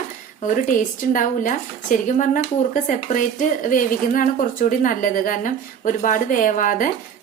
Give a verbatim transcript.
ഒരു ടേസ്റ്റ് ഉണ്ടാവില്ല. ശരിക്കും പറഞ്ഞാൽ കൂർക്ക സെപ്പറേറ്റ് വേവിക്കുന്നതാണ് കുറച്ചുകൂടി നല്ലത്. കാരണം ഒരുപാട് വേവാതെ